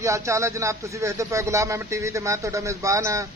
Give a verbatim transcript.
ਕੀ ਹਾਲ ਚਾਲ ਹੈ ਜਨਾਬ, ਤੁਸੀਂ ਵੇਖਦੇ ਪਏ ਗੁਲਾਮ ਅਹਿਮਦ टीवी ਤੇ मैं ਤੁਹਾਡਾ मेज़बान